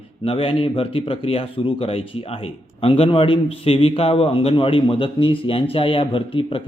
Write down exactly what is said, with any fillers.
नव्याने भरती प्रक्रिया सुरू करायची आहे। अंगणवाडी सेविका व अंगणवाडी मदतनीस यांच्या या भरती प्रक्रिया